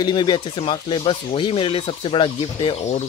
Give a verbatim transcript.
में भी अच्छे से मार्क्स ले, बस वही मेरे लिए सबसे बड़ा गिफ्ट है। और